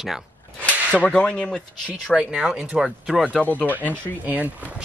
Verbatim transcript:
now. So we're going in with Cheech right now into our through our double door entry, and